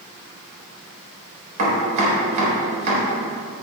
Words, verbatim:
(no speech)